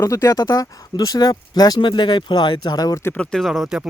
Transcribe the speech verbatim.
परंतु त्यात आता दुसऱ्या फ्लॅशमधले काही फळं आहेत झाडावरती, प्रत्येक झाडावरती आपण